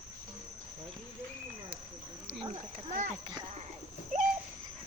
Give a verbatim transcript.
Ini kata-kata.